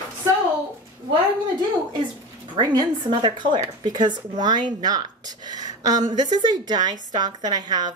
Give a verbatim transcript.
So what I'm going to do is bring in some other color, because why not? Um, this is a die stock that I have